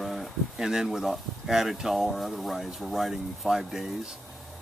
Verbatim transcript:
Uh, and then with uh, added to all our other rides, we're riding five days.